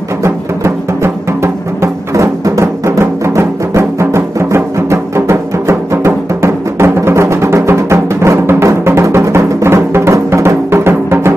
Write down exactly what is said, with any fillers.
(no speech)